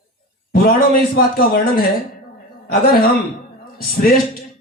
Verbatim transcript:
पुराणों में इस बात का वर्णन है, अगर हम श्रेष्ठ